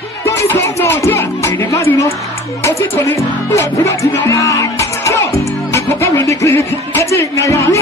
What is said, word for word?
Don't talk now, yeah. They never do no. What's it called? What product in our life? Yo, the fucker when they click, I take now.